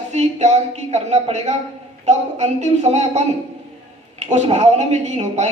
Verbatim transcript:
त्याग की करना पड़ेगा, तब अंतिम समय अपन उस भावना में लीन हो पाए।